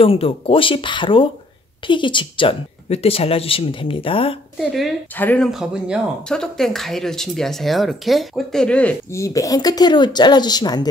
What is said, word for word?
정도 꽃이 바로 피기 직전 이때 잘라주시면 됩니다. 꽃대를 자르는 법은요, 소독된 가위를 준비하세요. 이렇게 꽃대를 이 맨 끝으로 잘라주시면 안 돼요.